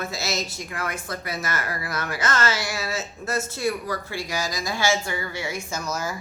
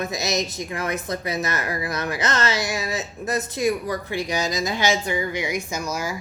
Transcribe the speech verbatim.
With the H, you can always slip in that ergonomic eye, and it, those two work pretty good, and the heads are very similar.